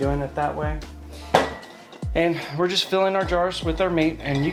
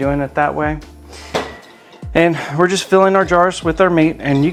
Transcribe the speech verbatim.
doing it that way. And we're just filling our jars with our meat, and you